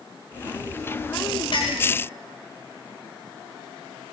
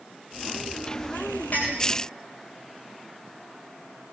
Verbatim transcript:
Hi guys.